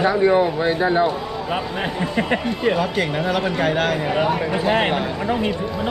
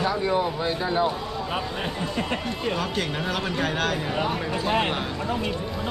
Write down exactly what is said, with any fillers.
เช้าเดียวไปได้แล้วรับแม่รับเก่งนะถ้ารับเป็นไกลได้เนี่ยไม่ใช่มันต้องมี